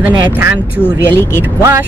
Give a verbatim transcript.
when I had time to really get washed.